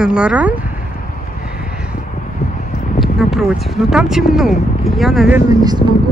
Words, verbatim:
Лоран напротив, но там темно, и я, наверное, не смогу